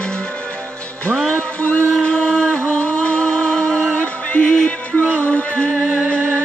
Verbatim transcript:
But will our heart be broken?